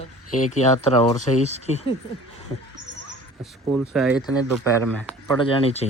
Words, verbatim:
एक यात्रा और सही इसकी। स्कूल से आए इतने दोपहर में पड़ जानी चाहिए।